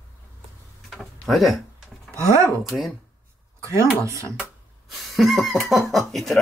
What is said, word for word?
Ajde? Pa evo, kreni. Krenula sam.